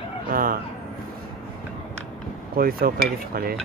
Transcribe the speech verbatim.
ああ、こういう爽快ですかね。